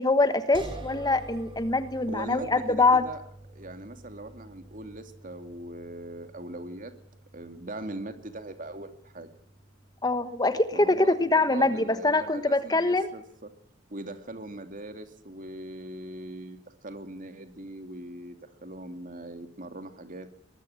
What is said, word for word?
هو الأساس والّا ال المادي هو والمعنوي المادي قد كده، بعض؟ كده يعني مثلًا لو إحنا هنقول لِستة وأولويات، الدعم المادي ده هيبقى أول حاجة. آه، وأكيد كده، كده في دعم آه، مادي، لإن بس أنا كنت الواحد أصلًا باتكلم هيصرف ويدخّلهم مدارس ويدخّلهم نادي ويدخّلهم يتمرّنوا حاجات.